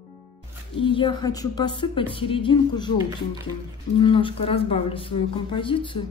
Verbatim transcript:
И я хочу посыпать серединку желтеньким. Немножко разбавлю свою композицию.